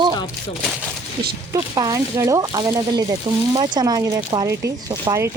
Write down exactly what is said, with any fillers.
ಇಷ್ಟು ಪ್ಯಾಂಟ್ಗಳು ಅವೈಲೇಬಲ್ ಇದೆ, ತುಂಬ ಚೆನ್ನಾಗಿದೆ ಕ್ವಾಲಿಟಿ. So quality